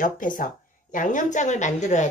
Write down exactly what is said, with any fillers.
옆에서 양념장을 만들어야